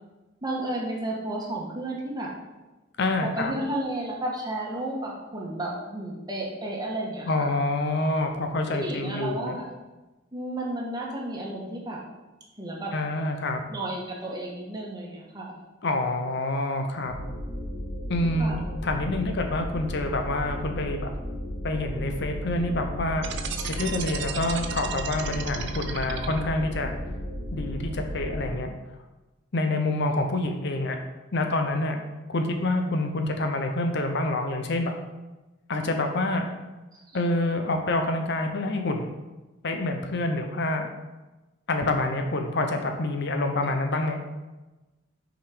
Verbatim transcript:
บังเอิญไปเจอโพสต์ของเพื่อนที่แบบ อา เขาไปเที่ยวครับ ทะเล แล้วแบบแชร์รูปแบบหุ่นแบบหือเป๊ะ ๆ อะไรอย่างเงี้ยอ๋อ ค่ะ พอเข้าใผู้หญจิฟีลอยูะ ่ เราว่า อืม มัน มันน่าจะมีอารมณ์ที่แบบ เห็นแล้วแบบ อา ครับ นอยกับตัวเองนิดหนึ่ง อะไรอย่างเงี้ยค่ะ อ๋อ ครับ อืม ค่ะ ถามนิดหนึ่ง ถ้าเกิดว่าคุณเจอแบบว่าคุณไปแบบ ไปเห็นในเฟซเพื่อนที่แบบว่าไปเที่ยวทะเล แล้วก็เขาแบบว่าบริหารหุ่นมาค่อนข้างที่จะดี ที่จะเป๊ะ อะไรอย่างเงี้ย ใน ในมุมมองของผู้หญิงเองอะ ณ ตอนนั้นน่ะ คุณคิดว่าคุณ คุณจะทำอะไรเพิ่มเติมบ้างเหรอ? อย่างเช่น แบบอาจจะแบบว่า เอ่อ ออกไปออกกำลังกายเพื่อให้หุ่นเป๊ะเหมือนเพื่อน หรือว่าอะไรประมาณเนี้ย คุณพอจะแบบมี มีอารมณ์ประมาณนั้นบ้างไหม?